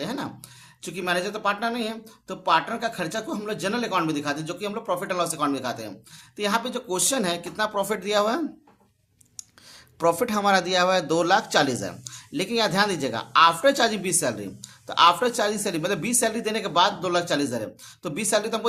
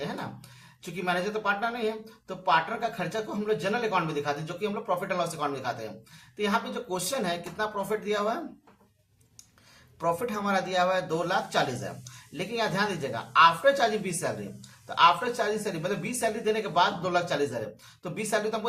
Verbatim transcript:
है ना। चूंकि मैनेजर तो पार्टनर नहीं है तो पार्टनर का खर्चा को हम लोग जनरल अकाउंट में दिखाते हैं, जो कि हम लोग प्रॉफिट एंड लॉस अकाउंट में दिखाते हैं। तो यहाँ पे जो क्वेश्चन है, कितना प्रॉफिट दिया हुआ है, प्रॉफिट हमारा दिया हुआ है दो लाख चालीस हजार। लेकिन यहाँ ध्यान दीजिएगा, आफ्टर चार्जिंग बी सैलरी, तो आफ्टर चार्जिंग सैलरी मतलब बी सैलरी देने के बाद दो लाख चालीस हजार है, तो बी सैलरी तो हमको